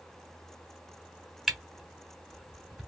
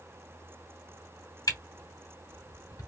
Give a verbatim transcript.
(no speech)